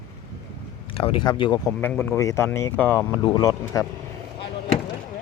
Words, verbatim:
สวัสดีครับอยู่กับผมแบงค์บุญกวีตอนนี้ก็มาดูรถนะครับ